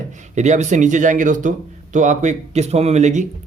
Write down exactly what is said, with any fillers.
यदि आप इससे नीचे जाएंगे दोस्तों तो आपको एक किस फॉर्म में मिलेगी,